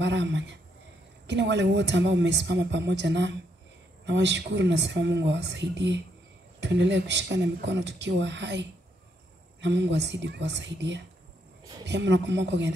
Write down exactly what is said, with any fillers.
Baramanya. Lakini wale wote ambao mmesimama pamoja nami, na washukuru na sema Mungu awasaidie. Tuendelee kushikana mikono tukiwa hai na Mungu azidi kuwasaidia. Pia mnakumbuka